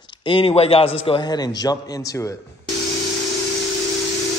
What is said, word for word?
Anyway, guys, let's go ahead and jump into it.